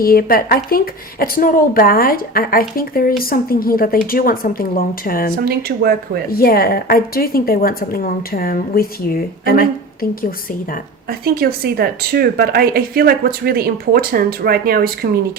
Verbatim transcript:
here, but I think it's not all bad. I, I think there is something here that they do want something long term. Something to work with. Yeah, I do think they want something long term with you, and I, mean, I think you'll see that. I think you'll see that too, but I, I feel like what's really important right now is communication.